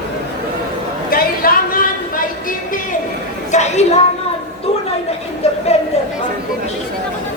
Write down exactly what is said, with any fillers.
Kailangan maigipin, kailangan tunay na independent ang pulisya.